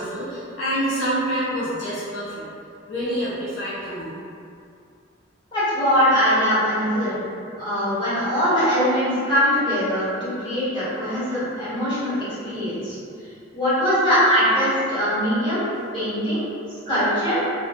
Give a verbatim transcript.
powerful, and the soundtrack was just perfect, really amplified the mood. That's what I love in a film. Uh, when all the elements come together to create the cohesive emotional experience. What was the artist uh, medium? Painting? Sculpture?